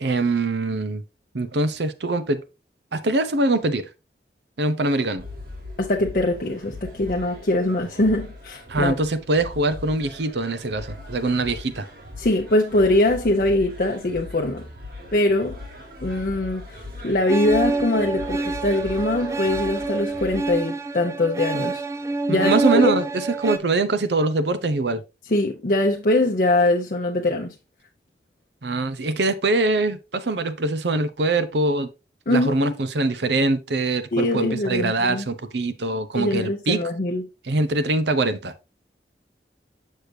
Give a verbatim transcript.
Em, entonces, tú compe- ¿hasta qué edad se puede competir en un Panamericano? Hasta que te retires, hasta que ya no quieras más. Ah, La- entonces puedes jugar con un viejito en ese caso, o sea, con una viejita. Sí, pues podría si esa viejita sigue en forma, pero mm, la vida como del deportista de esgrima puede ser hasta los cuarenta y tantos de años. Ya M- Más o después, menos, ese es como el promedio en casi todos los deportes igual. sí, ya después ya son los veteranos. Ah, sí, es que después pasan varios procesos en el cuerpo, las Ujú. hormonas funcionan diferente, el Sí, cuerpo es empieza a diferente. degradarse un poquito, Sí, como que tiene el el sistema pic ágil. es entre treinta y cuarenta.